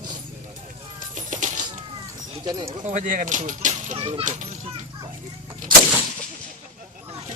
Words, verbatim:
Oh, dia akan betul.